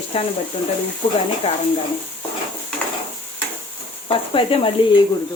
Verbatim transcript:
ఇష్టాన్ని బట్టి ఉంటుంది, ఉప్పు కానీ కారం కానీ. పసుపు అయితే మళ్ళీ వేయకూడదు.